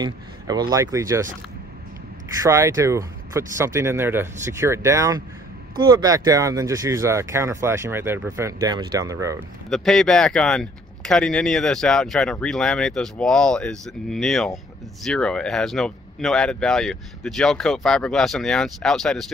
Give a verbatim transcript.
I will likely just try to put something in there to secure it down, glue it back down, and then just use uh, counter flashing right there to prevent damage down the road. The payback on cutting any of this out and trying to re-laminate this wall is nil, zero. It has no no added value. The gel coat fiberglass on the outside is still